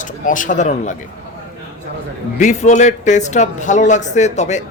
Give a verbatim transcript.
অসাধারণ লাগে। বিফ রোলের টেস্টটা ভালো লাগছে, তবে